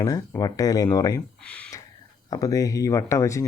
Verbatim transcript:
ആണ് വട്ടയില എന്ന് പറയും. അപ്പോൾ ദേ ഈ വട്ട വെച്ച്